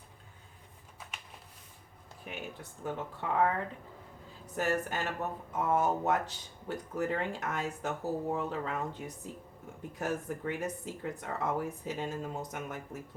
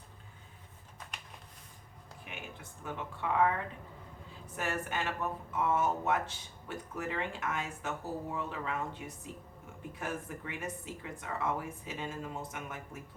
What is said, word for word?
Okay, just a little card. It says, and above all, watch with glittering eyes the whole world around you, seek, because the greatest secrets are always hidden in the most unlikely places.